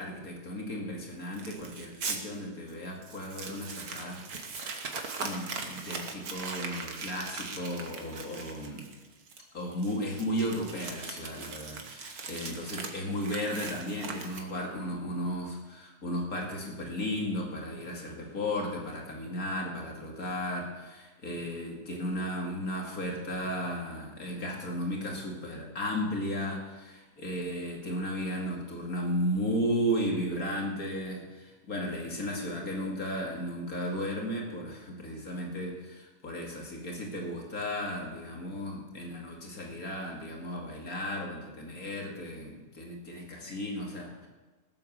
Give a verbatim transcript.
arquitectónica impresionante, cualquier sitio donde te veas puede haber unas fachadas de tipo clásico o, o, o muy, es muy europea la ciudad, la verdad. Entonces es muy verde también, tiene unos, bar, unos, unos, unos parques súper lindos para ir a hacer deporte, para caminar, para trotar. Eh, tiene una, una oferta eh, gastronómica súper amplia. Eh, tiene una vida nocturna muy vibrante. Bueno, le dicen la ciudad que nunca, nunca duerme por, precisamente por eso. Así que si te gusta, digamos, en la noche salir a, digamos, a bailar o entretenerte, tienes, tienes casinos, o sea,